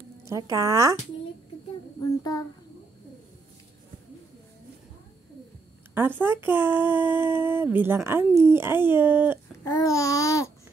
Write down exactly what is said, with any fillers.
Saka? Bentar. Arsaka, bilang Ami, ayo.